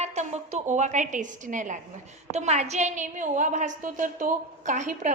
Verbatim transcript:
तर मग तो ओवा काही टेस्टी नाही लागणार. तर माझी आई नेहमी ओवा भाजतो तर तो काही प्र